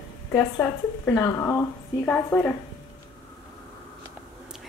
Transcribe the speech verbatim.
Guess that's it for now. I'll see you guys later.